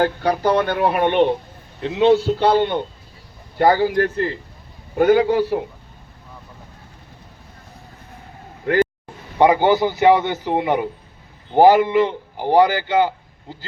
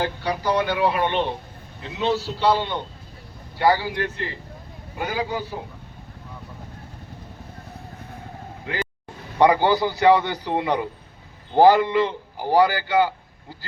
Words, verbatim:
కర్తవ్య నిర్వహణలో ఎన్నో సుఖాలను త్యాగం చేసి ప్రజల కోసం మన కోసం సేవ చేస్తూ ఉన్నారు. వారిలో వారి యొక్క